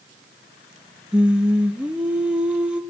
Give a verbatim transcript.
Mm-hmm.